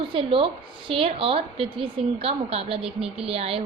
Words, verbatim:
से लोग शेर और पृथ्वी सिंह का मुकाबला देखने के लिए आए